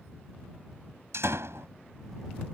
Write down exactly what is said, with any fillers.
(no speech)